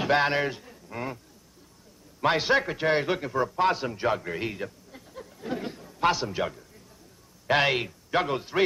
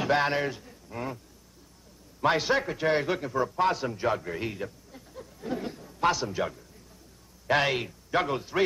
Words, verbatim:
banners. Hmm? My secretary's looking for a possum juggler. He's a possum juggler. Yeah, he juggles three